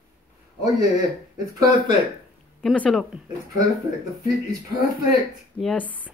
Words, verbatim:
Oh yeah, it's perfect. Give me a look. It's perfect. The fit is perfect. Yes.